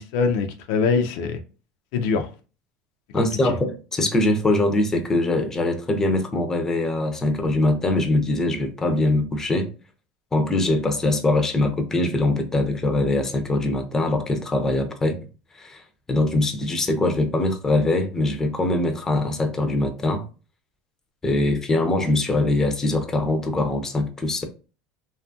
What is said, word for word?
qui sonne et qui te réveille, c'est c'est dur, c'est Ah, c'est compliqué. après- c'est ce que j'ai fait aujourd'hui, c'est que j'a- j'allais très bien mettre mon réveil à cinq heures du matin, mais je me disais, je vais pas bien me coucher. En plus, j'ai passé la soirée chez ma copine, je vais l'embêter avec le réveil à cinq heures du matin alors qu'elle travaille après. Et donc, je me suis dit, tu sais quoi, je vais pas mettre le réveil, mais je vais quand même mettre à, à sept heures du matin. Et finalement, je me suis réveillé à six heures quarante ou quarante-cinq tout seul.